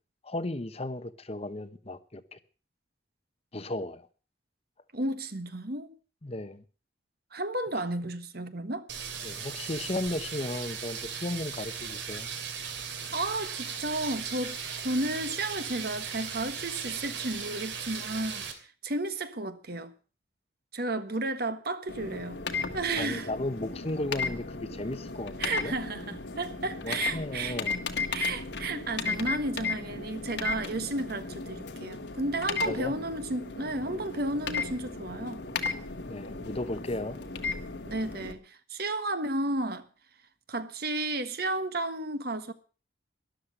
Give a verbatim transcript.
허리 이상으로 들어가면 막 이렇게 무서워요. 오, 진짜요? 네. 한 번도 안 해보셨어요, 그러면? 네, 혹시 시간 되시면 저한테 수영 좀 가르쳐 주세요. 아, 진짜. 저, 저는 수영을 제가 잘 가르칠 수 있을지는 모르겠지만, 재밌을 것 같아요. 제가 물에다 빠뜨릴래요. 아니, 나는 목숨 걸고 하는데 그게 재밌을 것 같은데? 뭐 하시네요. 아, 장난이죠, 당연히. 제가 열심히 가르쳐 드릴게요. 근데 한 번 저도 배워놓으면 진, 네, 한 번 배워놓으면 진짜 좋아요. 네, 묻어볼게요. 네네. 수영하면 같이 수영장 가서